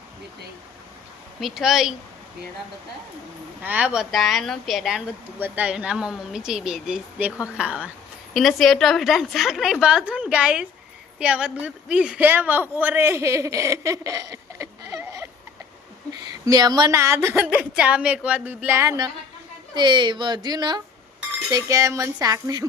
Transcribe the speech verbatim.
મીઠાઈ હા બતાવ્યા પેડા ને બધું બતાવ્યું ના મારી મમ્મી ચી બે જઈશ દેખો ખાવા એને સેવ ટમેટા શાક નહીં ભાવતું ને ગાઈસ તે હવે દૂધ પીશે બપોરે મહેમાન આ તો ચા મેકવા દૂધ લાયા ને તે વધ્યું ને તે કે મને શાક નહીં